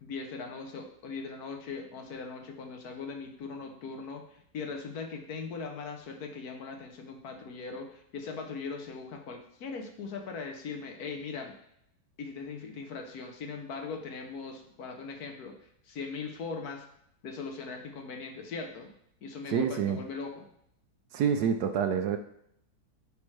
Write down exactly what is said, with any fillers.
diez de la noche o diez de la noche, once de la noche, cuando salgo de mi turno nocturno y resulta que tengo la mala suerte que llamo la atención de un patrullero y ese patrullero se busca cualquier excusa para decirme, hey, mira, hiciste esta infracción. Sin embargo, tenemos, para dar un ejemplo, cien mil formas de solucionar este inconveniente, ¿cierto? Y eso me, Sí, vuelve, me sí. vuelve loco. Sí, sí, total, eso